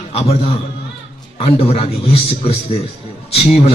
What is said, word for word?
அவர்தான் ஆண்டவராக இயேசு கிறிஸ்து ஜீவன்